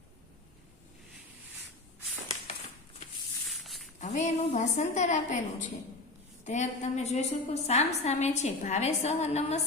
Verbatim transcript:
હવે એનું ભાષાંતર આપેલું છે તે તમે જોઈ શકો સામ સામે છે. ભાવે સહ નમસ્કાર